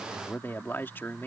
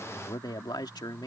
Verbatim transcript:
Were they obliged to remain